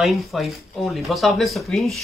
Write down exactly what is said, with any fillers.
Nine five only. बस आपने screen